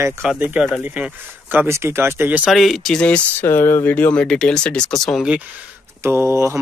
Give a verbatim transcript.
खादे क्या डाली हैं, कब इसकी काश्त है, ये सारी चीज़ें इस वीडियो में डिटेल से डिस्कस होंगी। तो हम